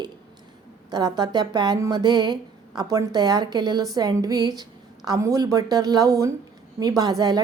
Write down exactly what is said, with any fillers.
तर आता त्या पॅनमध्ये आपण तयार केलेलं सँडविच अमूल बटर लावून मी भाजायला